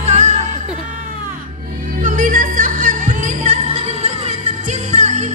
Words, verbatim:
membinasakan penindas dari negeri tercinta ini.